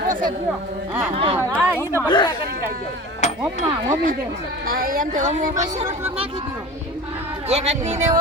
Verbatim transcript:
એમ તો નાખી દો એક આદમી ને